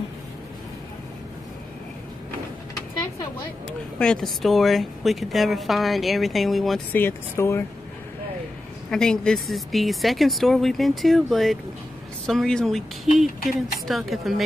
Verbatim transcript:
What? We're at the store. We could never find everything we want to see at the store. I think this is the second store we've been to, but for some reason we keep getting stuck at the main